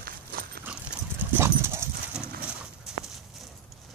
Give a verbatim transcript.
(no speech)